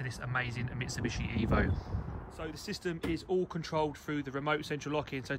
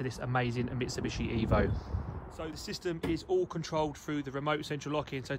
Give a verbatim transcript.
this amazing Mitsubishi Evo. So the system is all controlled through the remote central locking. So